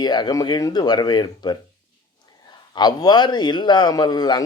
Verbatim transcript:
அகமகிழ்ந்து வரவேற்பர். அவ்வாறு இல்லாமல்